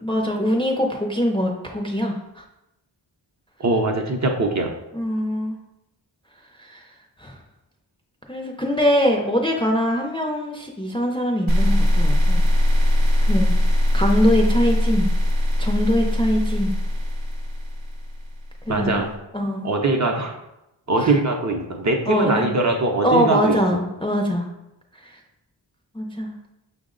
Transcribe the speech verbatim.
맞아. 운이고 복인 거, 복이야. 어, 맞아. 진짜 복이야. 음, 그래서, 근데 어딜 가나 한 명씩 이상한 사람이 있는 것 같더라고. 그, 강도의 차이지, 정도의 차이지, 그, 맞아. 어, 어딜 가도, 어딜 가도 있어. 내 팀은 어, 아니더라도 어딜 어, 가도 있어. 맞아, 맞아, 맞아.